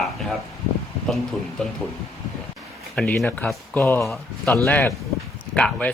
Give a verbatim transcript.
นะครับต้นทุนต้นทุนอันนี้นะครับก็ตอนแรกกะไว้